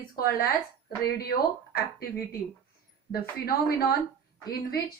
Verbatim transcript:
is called as radioactivity. The phenomenon in which